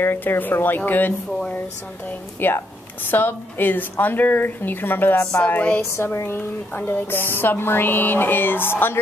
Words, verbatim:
character for like good. For something. Yeah. Sub is under, and you can remember that by Subway, submarine, under the ground. Submarine is under.